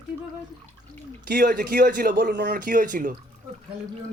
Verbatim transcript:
কি হয়েছে কি হয়েছিল বলুন ওনার কি হয়েছিল?